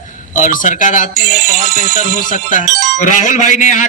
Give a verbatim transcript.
और सरकार आती है तो और बेहतर हो सकता है। राहुल भाई ने यहाँ